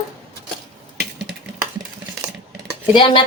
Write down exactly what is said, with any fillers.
ఇది